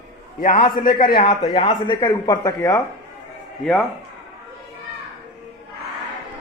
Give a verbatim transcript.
यहाँ से लेकर यहाँ तक, यहाँ से लेकर ऊपर तक, यह यह